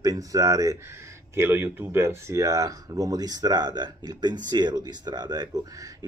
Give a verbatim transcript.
pensare che lo youtuber sia l'uomo di strada, il pensiero di strada, ecco.